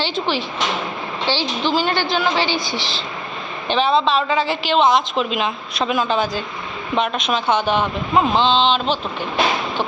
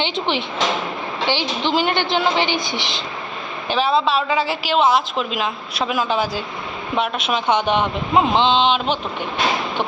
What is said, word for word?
এইটুকুই, এই দু মিনিটের জন্য বেরিয়েছিস। এবার আবার বারোটার আগে কেউ আওয়াজ করবি না, সবে নটা বাজে, বারোটার সময় খাওয়া দাওয়া হবে। মা মারবো তোকে।